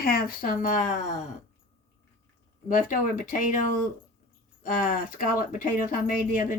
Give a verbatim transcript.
have some uh, leftover potato, uh, scallop potatoes I made the other day.